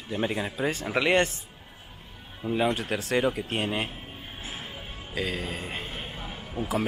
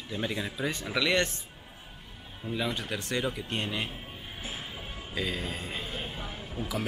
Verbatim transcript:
de American Express. En realidad es un launcher tercero que tiene eh, un convenio